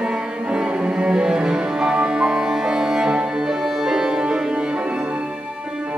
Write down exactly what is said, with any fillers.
(no speech)